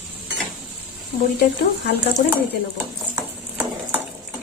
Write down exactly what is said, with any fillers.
বড়িটা একটু হালকা করে ভেজে নেব।